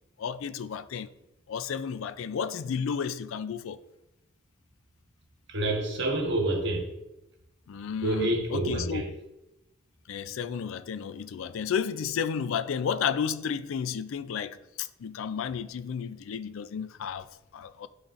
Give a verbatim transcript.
or eight over ten or seven over ten? What is the lowest you can go for? Like seven over ten or eight Mm, okay, over so ten. uh, seven over ten or eight over ten. So if it is seven over ten, what are those three things you think like you can manage even if the lady doesn't have uh,